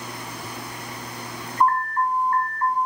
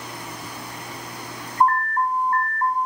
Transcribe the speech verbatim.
(no speech)